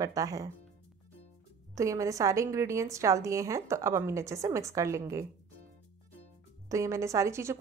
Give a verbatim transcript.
करता है। तो ये मैंने सारे इंग्रेडिएंट्स डाल दिए हैं, तो अब हम इन्हें अच्छे से मिक्स कर लेंगे। तो ये मैंने सारी चीज़ें